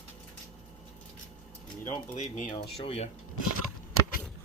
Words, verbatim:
If you don't believe me, I'll show you.